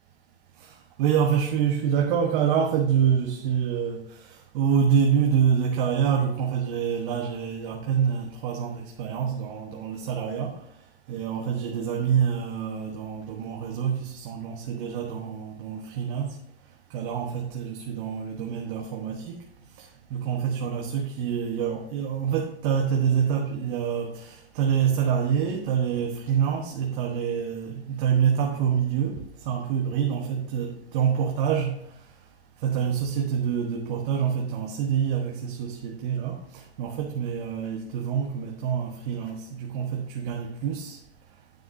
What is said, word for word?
Oui, en fait, je suis, je suis d'accord, car là, en fait, je, je suis euh, au début de, de carrière. Du coup, en fait, j'ai, là, j'ai à peine trois ans d'expérience dans, dans le salariat. Et en fait, j'ai des amis euh, dans, dans mon réseau qui se sont lancés déjà dans, dans le freelance. Car là, en fait, je suis dans le domaine de l'informatique. Donc, en fait, il y en a ceux qui. il y a- il y a- en fait, tu as des étapes. Il y a, t'as les salariés, tu as les freelances et tu as, les, t'as une étape au milieu. C'est un peu hybride. En fait, tu es en portage. En fait, tu as une société de, de portage. En fait, tu es en C D I avec ces sociétés-là. Mais en fait, mais, euh, ils te vendent comme étant un freelance. Du coup, en fait, tu gagnes plus.